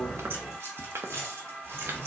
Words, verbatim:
(no speech)